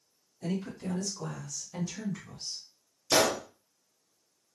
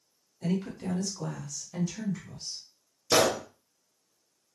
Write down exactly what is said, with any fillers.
Then he put down his glass and turned to us.